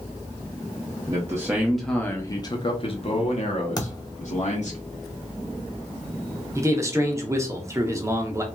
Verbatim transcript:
And at the same time, he took up his bow and arrows, his lion's... He gave a strange whistle through his long black